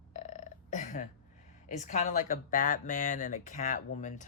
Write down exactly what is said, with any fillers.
uh, it's kind of like a Batman and a Catwoman